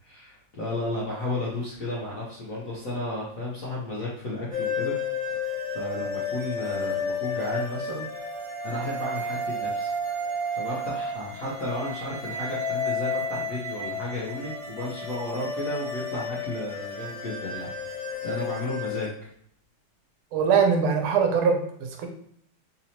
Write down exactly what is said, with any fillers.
لا لا لا، بحاول ادوس كده مع نفسي برضه، بس انا فاهم صاحب مزاج في الاكل وكده. فلما اكون لما اكون جعان مثلا، انا احب اعمل حاجتي بنفسي. فبفتح، حتى لو انا مش عارف الحاجه بتعمل ازاي، بفتح فيديو ولا حاجه يقولي وبمشي بقى وراه كده، وبيطلع اكل جامد جدا يعني. لأن انا بعمله بمزاج. والله يعني انا بحاول اجرب، بس كل